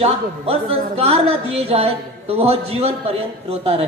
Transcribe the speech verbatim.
और संस्कार न दिए जाए तो वह जीवन पर्यंत रोता रहे।